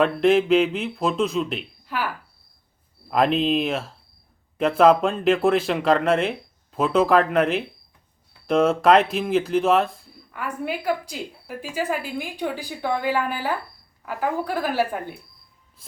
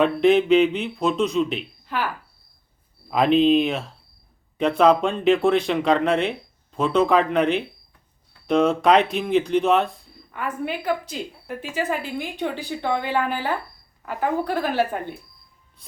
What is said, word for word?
Birthday baby photoshoot आहे हा, आणि त्याचं आपण डेकोरेशन करणार आहे, फोटो काढणार आहे. तर काय थीम घेतली तू आज? आज मेकअपची. तर तिच्यासाठी मी छोटीशी टॉवेल आणायला आता भोकरदनला चालली.